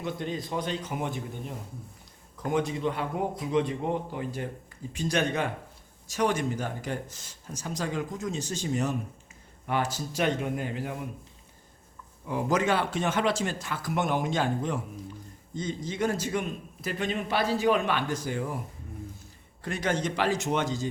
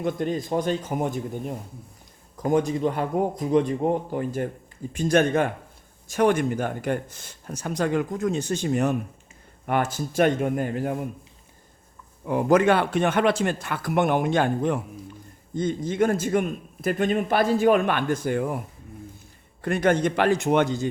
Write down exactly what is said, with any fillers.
것들이 서서히 검어지거든요. 검어지기도 하고 굵어지고 또 이제 이 빈자리가 채워집니다. 그러니까 한 삼, 사 개월 꾸준히 쓰시면 아 진짜 이렇네. 왜냐하면 어, 머리가 그냥 하루아침에 다 금방 나오는 게 아니고요. 음. 이, 이거는 지금 대표님은 빠진 지가 얼마 안 됐어요. 음. 그러니까 이게 빨리 좋아지지.